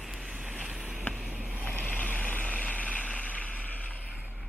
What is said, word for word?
(no speech)